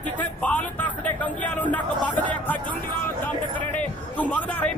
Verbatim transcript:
जिथे बाल तरसदे कंगियां नूं नक बगदे अखां चुंडियां दंद करेड़े तू मंगदा रही